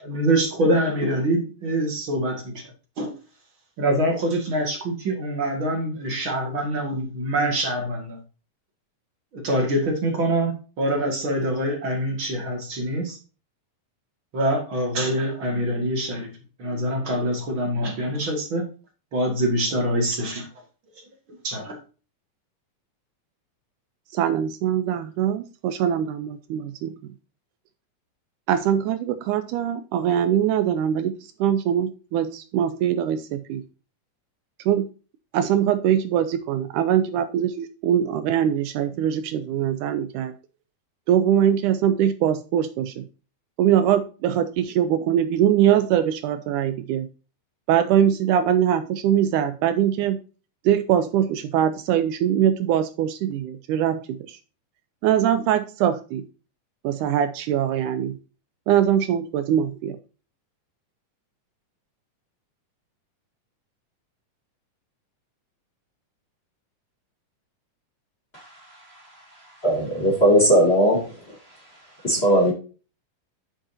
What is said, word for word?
میذاشت خود امیرعلی صحبت میکرد. به نظرم خودت مشکوکی، اونقدر شهروند نبودی. من شهروندم، تارگتت میکنم فارغ از ساید آقای امین چی هست چی نیست و آقای امیرعلی شریفی. به نظرم قبل از خودم مافیا نشسته با آدز بیشتر آقای سفید. چرا؟ سلام، اسمم زهراست، خوشحالم دارم باهاتون بازی میکنم. اصلا کاری به کارت آقای امین ندارم، ولی فکر کنم شما مافیایید آقای سپید، چون اصلا میخواد با یکی بازی کنه. اول که بعد بذارش اون آقای امین شریفی راجبش اظهار نظر میکرد، دوم اینکه اصلا بده یک پاسپورت باشه. خب این آقا بخواد یکی رو بکنه بیرون نیاز داره به چهار تا رای دیگه. بعد وای میسید اول این حرفاشو میزد، بعد اینکه یک پاسپورت باشه فرد سایدشون میاد تو بازپرسی دیگه، چه ربطی داشت؟ به نظرم فکت ساختی واسه هر چی آقای امین. به نظرم شما تو بازی مافیا. رفقا سلام، اسمم